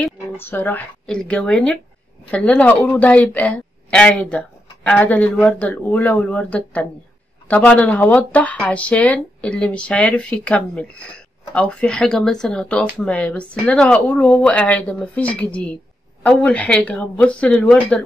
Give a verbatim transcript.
وشرحت الجوانب، فاللي انا هقوله ده هيبقى اعادة اعادة للوردة الاولى والوردة التانية. طبعا انا هوضح عشان اللي مش عارف يكمل او في حاجة مثلا هتقف معاه، بس اللي انا هقوله هو اعادة مفيش جديد. اول حاجة هنبص للوردة